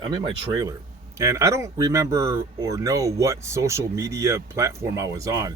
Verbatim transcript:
I'm in my trailer, and I don't remember or know what social media platform I was on.